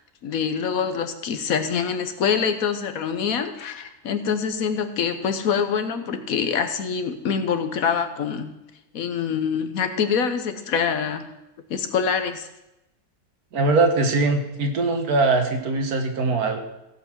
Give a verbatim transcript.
de luego los que se hacían en la escuela y todos se reunían. Entonces siento que pues fue bueno porque así me involucraba con, en actividades extraescolares. La verdad que sí. ¿Y tú nunca, si tuviste así como algo?